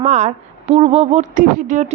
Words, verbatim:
আমার পূর্ববর্তী ভিডিওটি